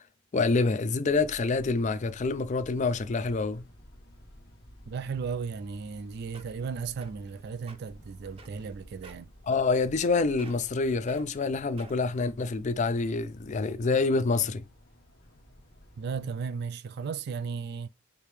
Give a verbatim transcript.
واقلبها. الزبده دي هتخليها تلمع كده، هتخلي المكرونه تلمع وشكلها حلو قوي. ده حلو أوي يعني، دي تقريبا أسهل من الأكلات اللي أنت قلتها لي قبل كده يعني. اه هي دي شبه المصريه، فاهم؟ شبه اللي احنا بناكلها احنا هنا في البيت عادي، يعني زي اي بيت مصري. لا تمام ماشي خلاص يعني.